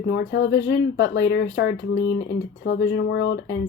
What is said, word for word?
ignore television, but later started to lean into the television world and